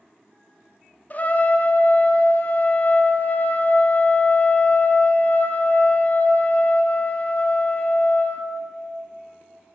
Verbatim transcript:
(no speech)